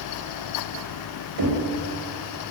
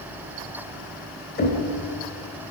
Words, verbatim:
(no speech)